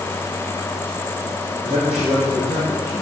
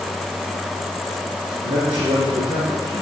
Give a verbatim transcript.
Gracias.